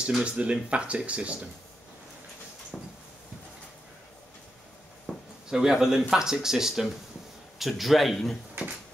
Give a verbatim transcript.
system is the lymphatic system. So we have a lymphatic system to drain